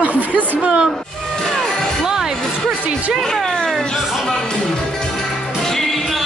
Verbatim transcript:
Oh, fist bump. Live is Christy Chambers.